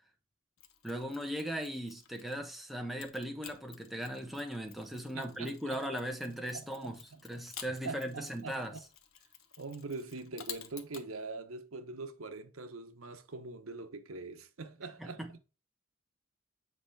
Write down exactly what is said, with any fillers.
Luego uno llega y te quedas a media película porque te gana el sueño. Entonces una película ahora la ves en tres tomos, tres, tres diferentes sentadas. Hombre, sí, te cuento que ya después de los cuarenta eso es más común de lo que crees.